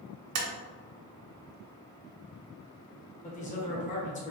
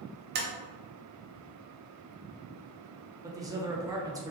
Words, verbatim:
But these other apartments were